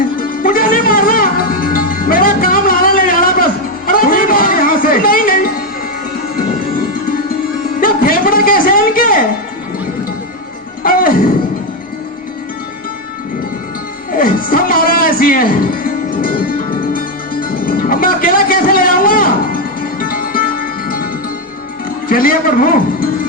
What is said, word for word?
मुझे नहीं मारना, मेरा काम लाना ले जाना बस। अरे नहीं मार यहाँ से। नहीं नहीं, ये फेफड़े कैसे हैं इनके? सब मारा ऐसी है, अब मैं अकेला कैसे ले जाऊंगा? चलिए प्रभु।